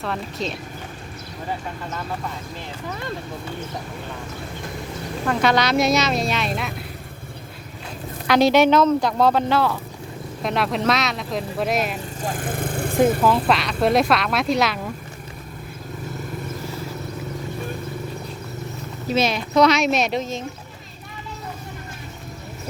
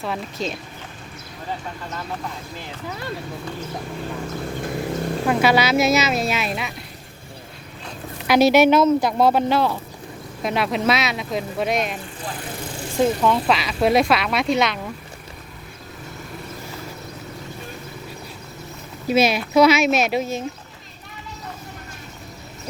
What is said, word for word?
สอนเขียนมาได้ฟังคารามมาฝ่ายแม่ซ่ามันบ่มีสักคารามฟังคารามยาวๆใหญ่ๆนะอันนี้ได้นมจากมอบันนอกเพิ่นว่าเพิ่นมาแล้วเพิ่นบ่ได้ซื้อของฝากเพิ่นเลยฝากมาทีหลังพี่แม่โทรให้แม่ดูยิง